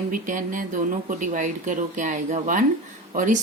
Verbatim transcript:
भी टेन है, दोनों को डिवाइड करो क्या आएगा वन, और इस